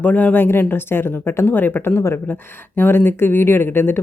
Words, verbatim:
അപ്പോൾ ഭയങ്കര ഇൻട്രസ്റ്റ് ആയിരുന്നു. പെട്ടെന്ന് പറയും പെട്ടെന്ന് പറയും. ഞാൻ പറയും നിൽക്ക് വീഡിയോ എടുക്കട്ടെ എന്നിട്ട്